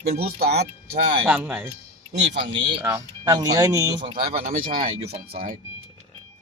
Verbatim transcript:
เป็นพุทสตาร์ทใช่ฝั่งไหนนี่ฝั่งนี้ฝั่งนี้ไอ้นี่อยู่ฝั่งซ้ายฝั่งนั้นไม่ใช่อยู่ฝั่งซ้าย